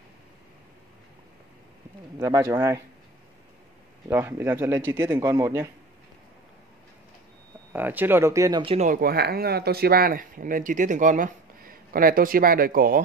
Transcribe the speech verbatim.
ra ba triệu hai. Rồi, bây giờ sẽ lên chi tiết từng con một nhé. À, chiếc nồi đầu tiên là chiếc nồi của hãng Toshiba này, em lên chi tiết từng con nữa. Con này Toshiba đời cổ.